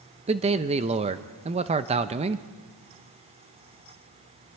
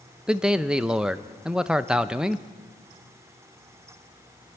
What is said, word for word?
Good day to thee, Lord, and what art thou doing?